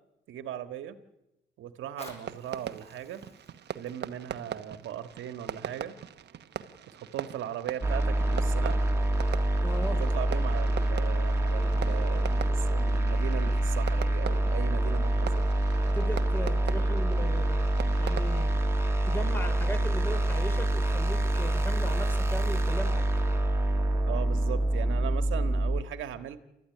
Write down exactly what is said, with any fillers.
تجيب عربية وتروح على مزرعة ولا حاجة، تلم منها بقرتين ولا حاجة، وتحطهم في العربية بتاعتك نص نقل، اه وتطلع بيهم على ال- على ال- المدينة اللي في الصحراء دي أو أي مدينة من المزارع. تبدأ ت- تروح ال- يعني تجمع الحاجات اللي هي تعيشك وتخليك تعتمد على نفسك يعني وتلمك. اه بالظبط، يعني أنا مثلا أول حاجة هعملها